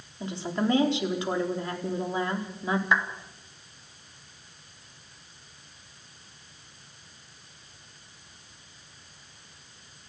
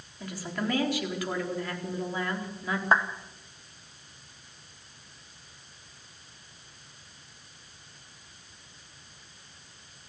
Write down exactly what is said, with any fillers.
And just like a man, she retorted with a happy little laugh. Not...